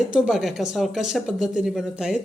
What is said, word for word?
तो बघा कसा कशा पद्धतीने बनवत आहेत.